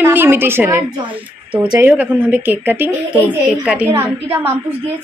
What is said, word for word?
এমনি ইমিটেশনের। তো যাই হোক এখন হবে কেক কাটিং। তো কেক কাটিং